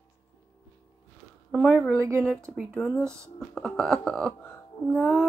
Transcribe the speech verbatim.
Am I really gonna have to be doing this? No.